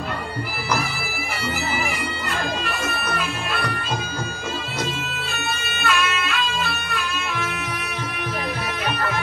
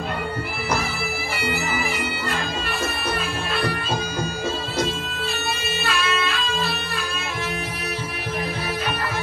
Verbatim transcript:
(no speech)